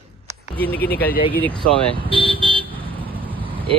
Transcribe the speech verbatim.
जिंदगी निकल जाएगी रिक्शों में।